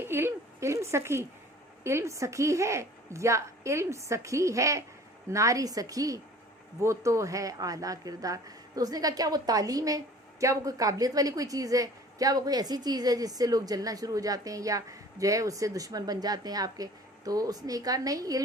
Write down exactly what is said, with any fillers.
इल्म इल्म सखी इल्म सखी है या इल्म सखी है नारी सखी, वो तो है आला किरदार। तो उसने कहा क्या वो तालीम है, क्या वो कोई काबिलियत वाली कोई चीज़ है, क्या वो कोई ऐसी चीज़ है जिससे लोग जलना शुरू हो जाते हैं या जो है उससे दुश्मन बन जाते हैं आपके। तो उसने कहा नहीं,